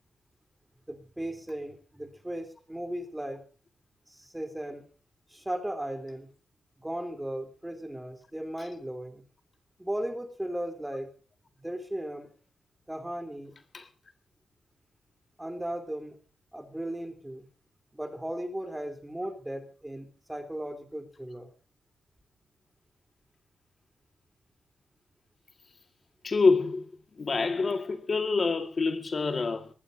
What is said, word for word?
The pacing, the twist, movies like Cezanne, Shutter Island, Gone Girl, Prisoners, they're mind blowing. Bollywood thrillers like Drishyam, Kahani, Andhadhum are brilliant too. But Hollywood has more depth in psychological thriller. Two biographical uh, films are uh,